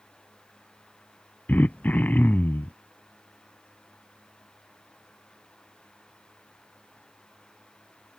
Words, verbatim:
(no speech)